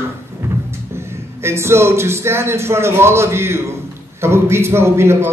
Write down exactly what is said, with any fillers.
And so to stand in front of all of you,